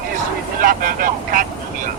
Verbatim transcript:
is with ladder and cat wheel.